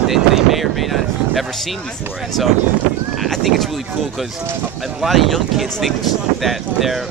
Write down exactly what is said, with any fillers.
that they may or may not have ever seen before. And so I think it's really cool because a lot of young kids think that they're